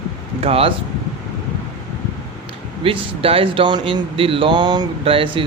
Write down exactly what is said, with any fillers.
grass which dies down in the long dry season.